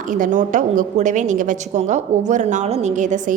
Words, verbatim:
இந்த நோட்டை உங்கள் கூடவே நீங்கள் வச்சுக்கோங்க. ஒவ்வொரு நாளும் நீங்கள் இதை செய்